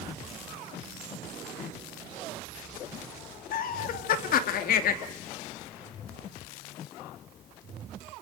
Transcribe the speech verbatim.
(no speech)